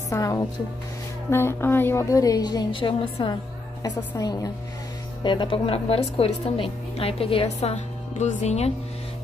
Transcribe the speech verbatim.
salto, né? Ai, eu adorei, gente. Eu amo essa, essa sainha. É, dá pra combinar com várias cores também. Aí peguei essa blusinha